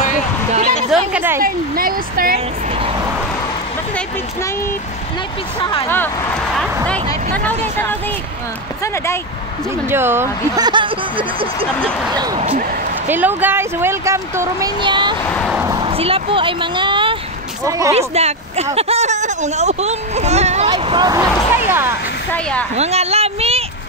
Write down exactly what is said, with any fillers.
Doon ka na. Next turn. Basta naipits na naipitsahan. Oh. Ha? Day, tanaw day, tanaw day. Saan na day? Video. Hello guys, welcome to Romania. Sila po ay mga bisdak. Mga uhong. Ay proud na Bisaya. Bisaya. Mga lami.